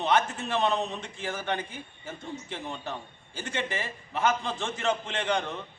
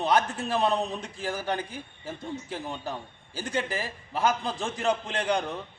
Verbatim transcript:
ఆర్థికంగా మనము ముందుకు ఎదగడానికి ఎంతో ముఖ్యంగా ఉంటాము. ఎందుకంటే మహాత్మా జ్యోతిరావు పూలే గారు